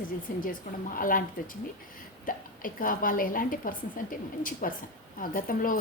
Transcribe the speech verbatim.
మెసేజ్లు సెండ్ చేసుకోవడం అలాంటిది వచ్చింది. ఇక వాళ్ళు ఎలాంటి పర్సన్స్ అంటే మంచి పర్సన్. గతంలో